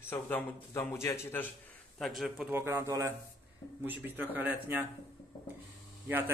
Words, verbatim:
są w domu, w domu dzieci też, także podłoga na dole musi być trochę letnia. Ja